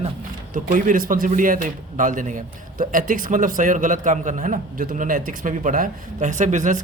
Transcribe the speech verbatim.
ना, तो कोई भी रिस्पॉन्सिबिलिटी है तो डाल देने का। तो एथिक्स मतलब सही और गलत काम करना है ना, जो तुम लोगों ने एथिक्स में भी पढ़ा है। तो ऐसे बिजनेस